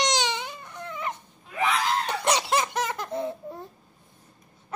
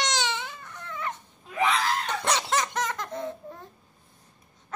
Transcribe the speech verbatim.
(no speech)